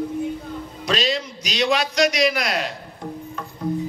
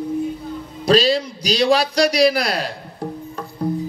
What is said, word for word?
प्रेम देवाचं देणं आहे.